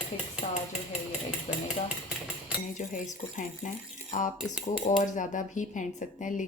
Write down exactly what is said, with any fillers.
एक साथ जो है ये एग बनेगा। जो है इसको फेंटना है, आप इसको और ज़्यादा भी फेंट सकते हैं,